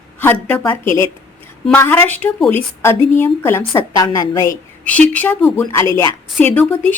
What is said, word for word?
हद्दपार केलेत. महाराष्ट्र पोलीस अधिनियम कलम सत्तावन्न अन्वये शिक्षा भोगून आलेल्या सेदोपती